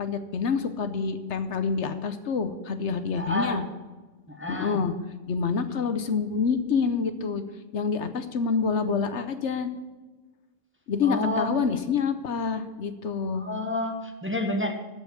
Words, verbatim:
Panjat pinang suka ditempelin di atas tuh hadiah-hadiahnya. Heeh. Gimana kalau disembunyiin gitu? Yang di atas cuman bola-bola aja. Jadi nggak oh. ketahuan isinya apa gitu. Oh, benar-benar.